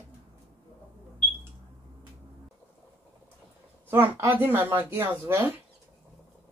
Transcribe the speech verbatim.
So I'm adding my Maggi as well.